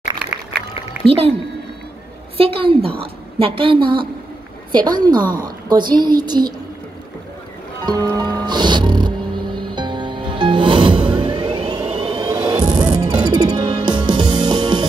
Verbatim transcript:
にばんセカンド中野、背番号ごじゅういち。